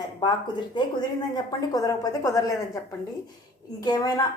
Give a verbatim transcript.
బాగా కుదిరితే కుదిరిందని చెప్పండి, కుదరకపోతే కుదరలేదని చెప్పండి. ఇంకేమైనా